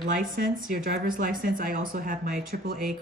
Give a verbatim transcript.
license, your driver's license. I also have my triple A